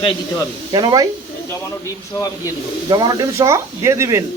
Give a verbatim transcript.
দিতে হবে। কেন ভাই? জমানো ডিম সহ আমি দিয়ে দেব। জমানো ডিম সহ দিয়ে দিবেন।